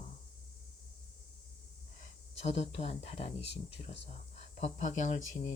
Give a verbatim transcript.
저도 또한 다란히 심줄어서 법화경을 지닌